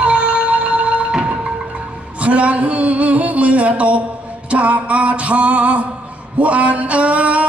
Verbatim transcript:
ครั้นเมื่อตกจากอาชาวันอา